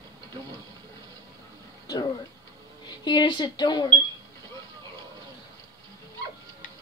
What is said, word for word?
Don't worry. Don't worry. He just said, don't worry.